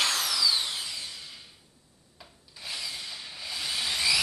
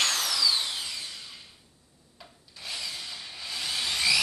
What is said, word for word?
(no speech)